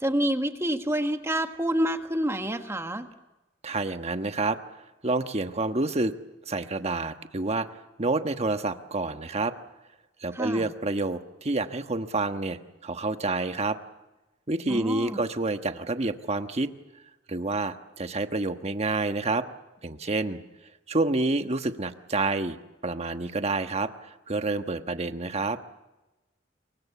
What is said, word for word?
จะมีวิธีช่วยให้กล้าพูดมากขึ้นไหมอะคะถ้าอย่างนั้นนะครับลองเขียนความรู้สึกใส่กระดาษหรือว่าโน้ตในโทรศัพท์ก่อนนะครับแล้วก็ค่ะเลือกประโยคที่อยากให้คนฟังเนี่ยเขาเข้าใจครับวิอ๋อธีนี้ก็ช่วยจัดระเบียบความคิดหรือว่าจะใช้ประโยคง่ายๆนะครับอย่างเช่นช่วงนี้รู้สึกหนักใจประมาณนี้ก็ได้ครับเพื่อเริ่มเปิดประเด็นนะครับ